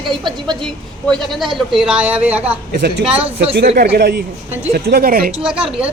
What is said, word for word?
ਗਈ ਭੱਜੀ ਭੱਜੀ ਕੋਈ ਤਾਂ ਕਹਿੰਦਾ ਇਹ ਲੁਟੇਰਾ ਆਇਆ ਵੇ ਹੈਗਾ। ਇਹ ਸੱਚੂ ਸੱਚੂ ਦਾ ਘਰ ਕਿਹੜਾ ਜੀ? ਹਾਂਜੀ ਸੱਚੂ ਦਾ ਘਰ ਹੈ? ਸੱਚੂ ਦਾ ਘਰ ਨਹੀਂ,